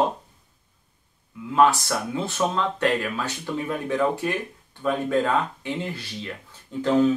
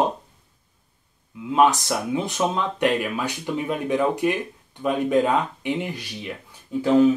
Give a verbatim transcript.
massa, não só matéria, mas tu também vai liberar o quê? Tu vai liberar energia. Então,